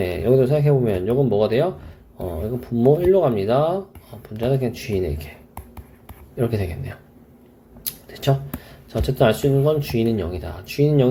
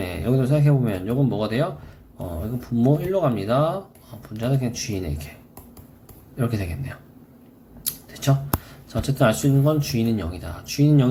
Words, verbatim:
네, 여기도 생각해보면 요건 뭐가 돼요? 어, 이건 분모 일로 갑니다. 어, 분자는 그냥 G는 이렇게 이렇게 되겠네요. 됐죠? 자, 어쨌든 알 수 있는 건 G는 영이다. G는 영